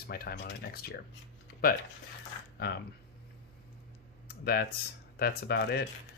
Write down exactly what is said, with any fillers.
my time on it next year. But um, that's that's about it.